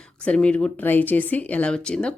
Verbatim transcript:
ఒకసారి మీరు కూడా ట్రై చేసి ఎలా వచ్చిందో